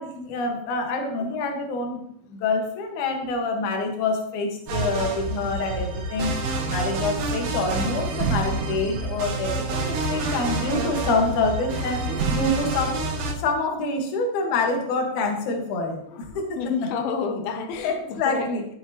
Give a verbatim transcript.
uh, uh, I don't know, he had his own girlfriend and uh, marriage was fixed uh, with her and everything. Marriage was fixed almost, the marriage date was everything was fixed and due to some circumstances, due to some some of the issues, the marriage got cancelled for him. No, that. Exactly.